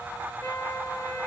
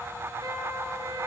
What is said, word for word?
(no speech)